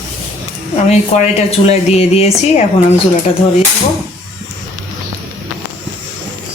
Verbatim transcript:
আমি কড়াইটা চুলায় দিয়ে দিয়েছি, এখন আমি চুলাটা ধরিয়ে দেবো।